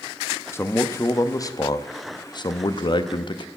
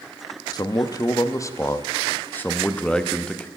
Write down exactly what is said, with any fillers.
Some were killed on the spot, some were dragged into